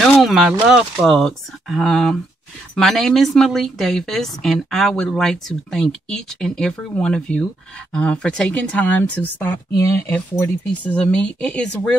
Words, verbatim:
Hello, my love folks. Um, my name is Malik Davis, and I would like to thank each and every one of you uh, for taking time to stop in at forty Pieces of Meat. It is really